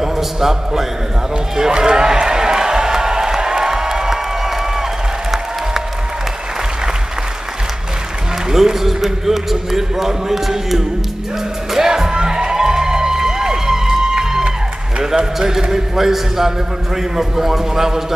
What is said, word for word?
I'm going to stop playing it. I don't care if they're blues has been good to me. It brought me to you. Yeah. And it have taken me places I never dreamed of going when I was down.